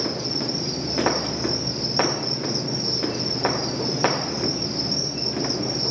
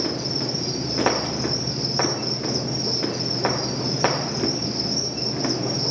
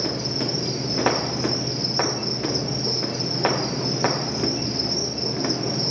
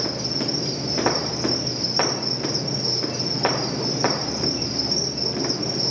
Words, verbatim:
(no speech)